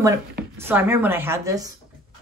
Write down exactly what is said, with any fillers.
When, so I remember when I had this,